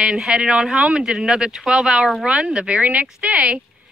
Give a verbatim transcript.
and headed on home and did another twelve hour run the very next day.